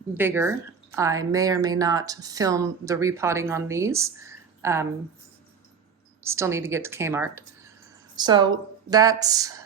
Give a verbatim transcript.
bigger. I may or may not film the repotting on these. Um, still need to get to Kmart. So that's